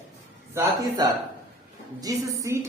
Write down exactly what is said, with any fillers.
साथ ही साथ जिस सीट